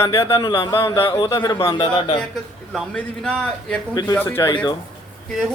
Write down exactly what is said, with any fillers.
ਜਾਂਦਿਆ ਤੁਹਾਨੂੰ ਲਾਂਭਾ ਹੁੰਦਾ ਉਹ ਤਾਂ ਫਿਰ ਬੰਦ ਆ ਤੁਹਾਡਾ। ਇੱਕ ਲਾਂਭੇ ਦੀ ਵੀ ਨਾ ਇੱਕ ਹੁੰਦੀ ਆ ਸੱਚਾਈ ਦੋ ਕਿ